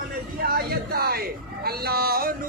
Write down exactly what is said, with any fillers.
ਦੀ ਆਇਤ ਆਏ ਅੱਲਾਹ